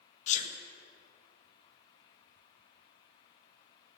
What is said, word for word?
(no speech)